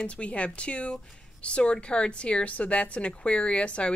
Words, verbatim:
We have two sword cards here, so that's an Aquarius. I